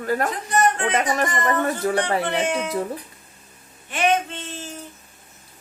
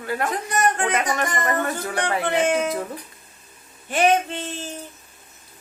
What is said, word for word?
তুলে নাও, ওটা এখনো সব এখনো জ্বলে পাই না, একটু জ্বলুক। হেভি